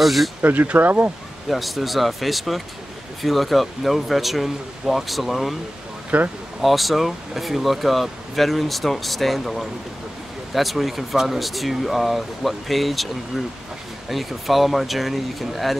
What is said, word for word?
As you, as you travel? Yes, there's uh, Facebook. If you look up No Veteran Walks Alone. Okay. Also, if you look up Veterans Don't Stand Alone, that's where you can find those two uh, page and group. And you can follow my journey. You can add